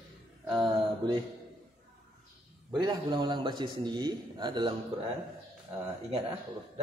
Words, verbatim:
uh, boleh bolehlah ulang-ulang baca sendiri uh, dalam Quran. Uh, ingat ah, huruf